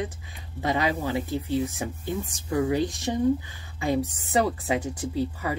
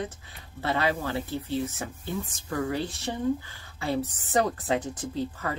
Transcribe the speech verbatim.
but I want to give you some inspiration. I am so excited to be part